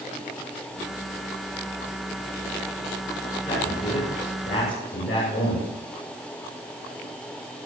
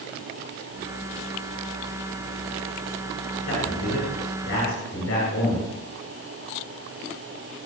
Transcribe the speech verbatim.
That, that's, that only.